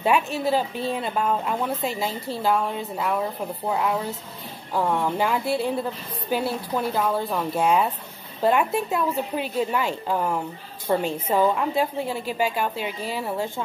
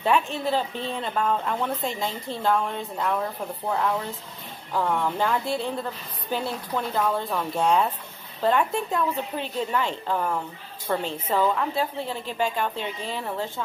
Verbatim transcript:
That ended up being about, I want to say nineteen dollars an hour for the four hours. Um, now, I did end up spending twenty dollars on gas, but I think that was a pretty good night um, for me. So I'm definitely going to get back out there again and let y'all